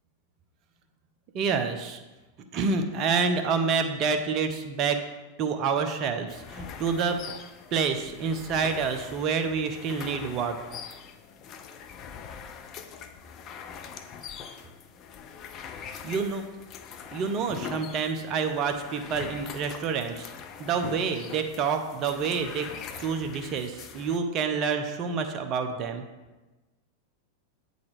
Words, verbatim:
Yes, and a map that leads back to ourselves, to the place inside us where we still need work. You know, you know, sometimes I watch people in restaurants. The way they talk, the way they choose dishes, you can learn so much about them.